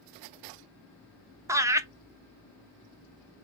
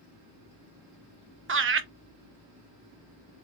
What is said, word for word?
(no speech)